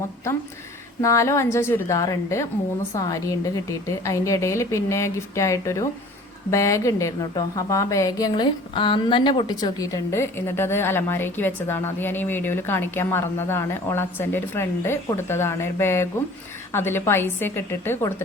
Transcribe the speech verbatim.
മൊത്തം നാലോ അഞ്ചോ ചുരിദാറുണ്ട്, മൂന്ന് സാരി ഉണ്ട് കിട്ടിയിട്ട്. അതിൻ്റെ ഇടയിൽ പിന്നെ ഗിഫ്റ്റായിട്ടൊരു ബാഗ് ഉണ്ടായിരുന്നു കേട്ടോ. അപ്പോൾ ആ ബാഗ് ഞങ്ങൾ അന്ന് തന്നെ പൊട്ടിച്ച് നോക്കിയിട്ടുണ്ട്. എന്നിട്ടത് അലമാരയ്ക്ക് വെച്ചതാണ്. അത് ഞാൻ ഈ വീഡിയോയിൽ കാണിക്കാൻ മറന്നതാണ്. ഓളച്ഛൻ്റെ ഒരു ഫ്രണ്ട് കൊടുത്തതാണ്. ബാഗും അതിൽ പൈസയൊക്കെ ഇട്ടിട്ട് കൊടുത്തിട്ട്